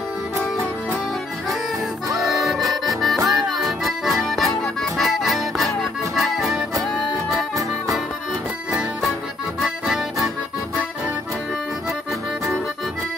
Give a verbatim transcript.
(no speech)